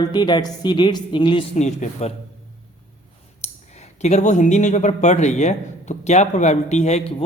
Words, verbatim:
that she reads English newspaper कि अगर वो हिंदी न्यूज़पेपर पढ़ रही है तो क्या प्रोबेबिलिटी है कि वो